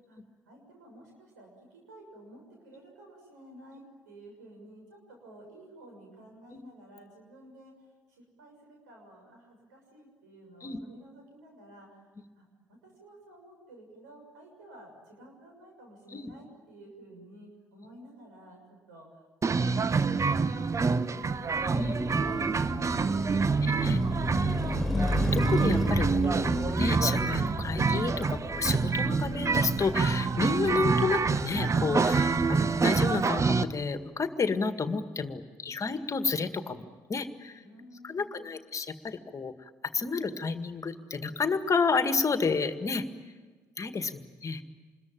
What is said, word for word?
あ、相手ももしかしたら聞きたいと思ってくれるかもしれないっていう風に、ちょっとこういい方に考えながら、自分で失敗するかも、あ、恥ずかしいっていうのを取り除きながら、あ、私はそう思ってるけど、相手は違う考えかもしれないっていう風に思いながら、ちょっと特にやっぱりこのね、社会の会議とか仕事の場面ですと、みんななんとなくね、こう同じような感覚で分かっているなと思っても、意外とズレとかもね、少なくないですし、やっぱりこう集まるタイミングってなかなかありそうでね、ないですもんね。